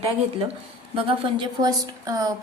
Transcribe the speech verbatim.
घेतलं बघा. म्हणजे फर्स्ट